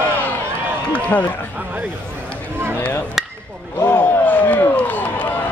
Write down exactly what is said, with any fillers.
Yeah. Oh, jeez.